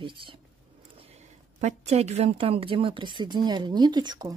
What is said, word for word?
Подтягиваем там, где мы присоединяли ниточку.